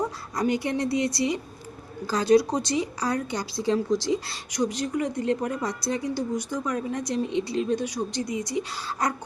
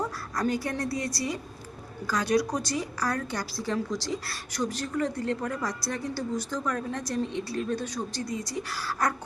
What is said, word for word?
আমি এখানে দিয়েছি গাজর কুচি আর ক্যাপসিকাম কুচি। সবজিগুলো দিলে পরে বাচ্চারা কিন্তু বুঝতেও পারবে না যে আমি ইডলির ভেতর সবজি দিয়েছি। আর